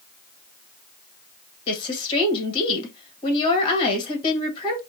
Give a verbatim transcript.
This is strange indeed, when your eyes have been repro-